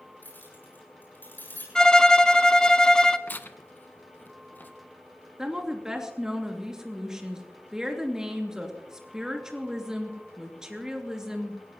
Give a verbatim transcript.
Some of the best known of these solutions bear the names of spiritualism, materialism,